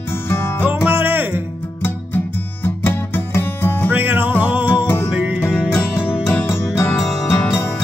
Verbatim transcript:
Oh, money, bring it on home.